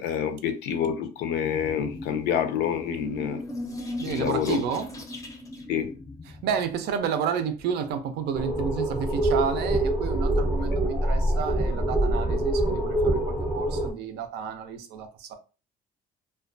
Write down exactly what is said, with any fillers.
eh, obiettivo su come cambiarlo in, in lavorativo? Sì. Beh, mi piacerebbe lavorare di più nel campo appunto dell'intelligenza artificiale, e poi un altro argomento che mi interessa è la data analysis, quindi vorrei fare qualche corso di data analyst o data